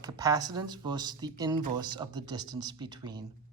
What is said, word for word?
Capacitance was the inverse of the distance between.